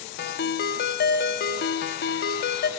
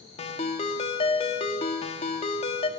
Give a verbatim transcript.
(no speech)